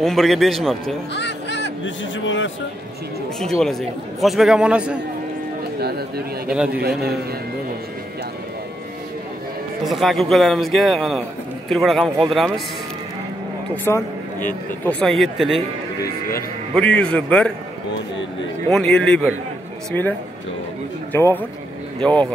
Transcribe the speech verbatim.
o'n birga berishmabdi. Nechinchi bolasi? uchinchi bolasi. Qochib ekan onasi? Dadada yurgan. Dadada yurgan. Qiziqqan ukalarimizga mana telefon raqamini qoldiramiz. to'qson yetti to'qson yettilik bir yuz bir o'n ellik bir. Bismillah. Javohir. Javohir.